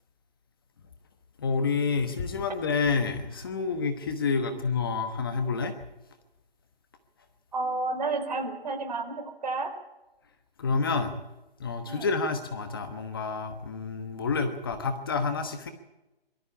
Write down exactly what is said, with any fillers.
어, 우리 심심한데 스무고개 퀴즈 같은 거 하나 해볼래? 어, 네, 잘 못하지만 해볼까? 그러면 어, 주제를 하나씩 정하자. 뭔가 음, 뭘로 해볼까? 각자 하나씩